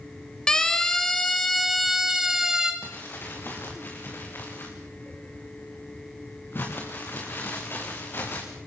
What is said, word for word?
(no speech)